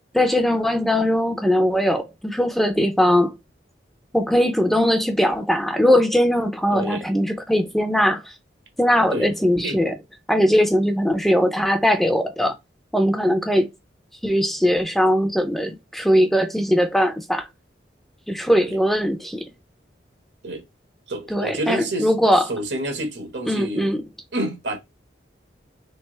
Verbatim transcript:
在这段关系当中，可能我有不舒服的地方，我可以主动的去表达。如果是真正的朋友，他肯定是可以接纳接纳我的情绪，而且这个情绪可能是由他带给我的。我们可能可以去协商怎么出一个积极的办法去处理这个问题。对，首我对，但觉得是如果如果首先要去主动嗯去嗯把